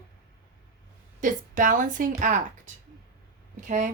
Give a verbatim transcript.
this balancing act, okay?